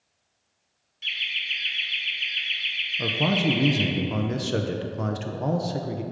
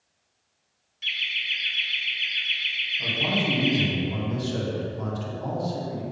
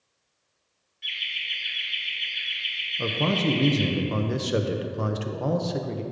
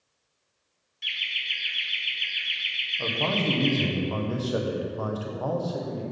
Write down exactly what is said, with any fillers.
A quasi-reason on this subject applies to all segregated